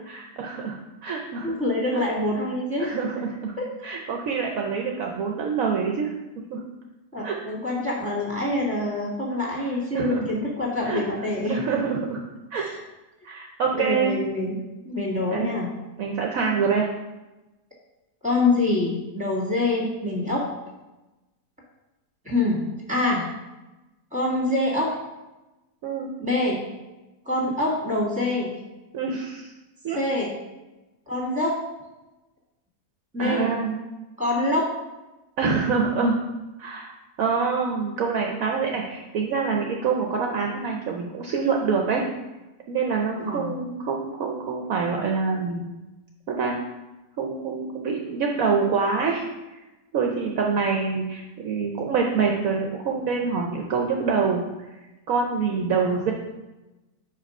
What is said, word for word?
Lấy được lại vốn không ấy chứ. Có khi lại còn lấy được cả vốn lẫn lời ấy chứ. Ờ, quan trọng là lãi hay là không lãi, siêu luận kiến thức quan trọng gì mà để. Ok. Rồi mình mình mình đố nha. Mình sẵn sàng rồi đây. Con gì đầu dê mình ốc? A. Con dê ốc. Ừ. B. Con ốc đầu dê. Ừ. C. Con dốc. D. À. Con lốc. Ờ, câu này khá là dễ này. Tính ra là những cái câu mà có đáp án này kiểu mình cũng suy luận được ấy, nên là nó cũng Ờ. không không không không phải gọi là sao ta, không không không bị nhức đầu quá ấy. Thôi thì tầm này thì cũng mệt mệt rồi thì cũng không nên hỏi những câu nhức đầu. Con gì đầu Ờ. dê